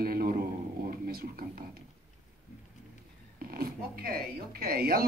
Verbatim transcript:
le loro orme sul campato. Ok, ok. Allora